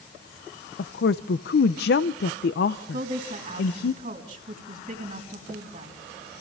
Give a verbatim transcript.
Of course, Buku jumped at the offer, so they set out and he coach, which was big enough to hold them.